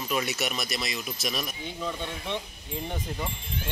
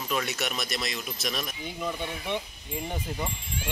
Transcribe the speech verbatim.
ಹಳ್ಳಿಕಾರ್ ಮಾಧ್ಯಮ YouTube channel ಈಗ ನೋಡ್ತಾ ಇರೋದು ಎಣ್ಣೆ ಇದು